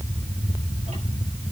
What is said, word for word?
(no speech)